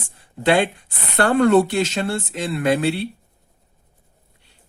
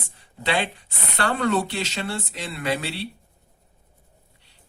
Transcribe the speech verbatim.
that some locations in memory